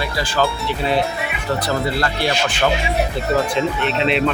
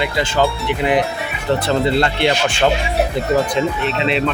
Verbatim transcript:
একটা শপ যেখানে হচ্ছে আমাদের লাকি আপা শপ দেখতে পাচ্ছেন। এখানে